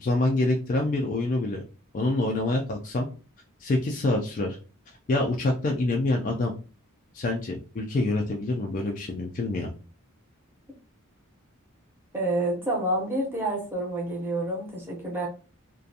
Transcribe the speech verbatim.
zaman gerektiren bir oyunu bile onunla oynamaya kalksam sekiz saat sürer. Ya uçaktan inemeyen adam sence ülke yönetebilir mi? Böyle bir şey mümkün mü ya? Ee, tamam, bir diğer soruma geliyorum. Teşekkürler.